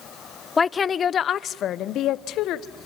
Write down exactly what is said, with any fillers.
Why can't he go to Oxford and be a tutor